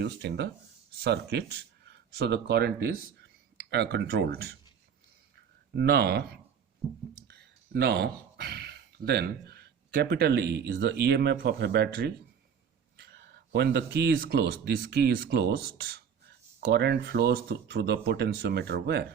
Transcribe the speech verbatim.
used in the circuit, so the current is uh, controlled. Now, now then capital E is the E M F of a battery. When the key is closed, this key is closed, current flows th through the potentiometer where?